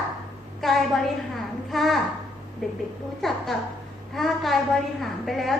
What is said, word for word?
กายบริหารค่ะเด็กๆรู้จักกับท่ากายบริหารไปแล้ว